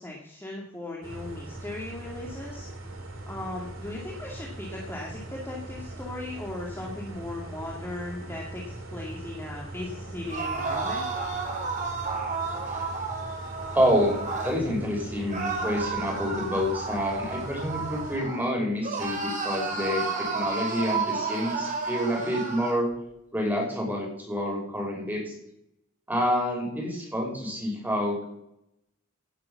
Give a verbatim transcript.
section for new mystery releases. Um, do you think we should pick a classic detective story or something more modern that takes place in a busy city environment? Oh, anything seems questionable to both. Um, I personally prefer modern mysteries because the technology and the scenes feel a bit more relatable to our current days. And it is fun to see how